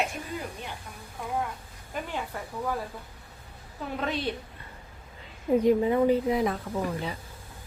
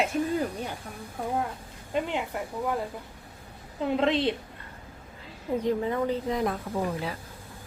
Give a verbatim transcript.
แต่ที่นี่หนูไม่อยากทำเพราะว่าไม่อยากใส่เพราะว่าอะไรปะต้องรีดจริงๆไม่ต้องรีดได้นะกระโปรงแบบเนี้ย